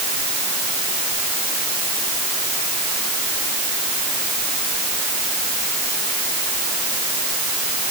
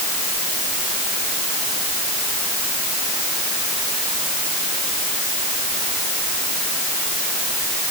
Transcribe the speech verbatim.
(no speech)